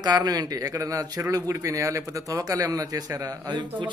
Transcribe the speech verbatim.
కారణం ఏంటి? ఎక్కడైనా చెరువులు ఊడిపోయినాయా లేకపోతే తవ్వకాలు ఏమన్నా చేశారా? అది